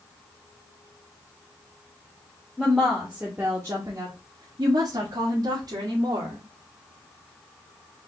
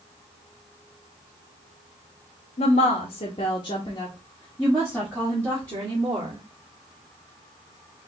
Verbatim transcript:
"Mamma," said Bell, jumping up, "you must not call him doctor any more."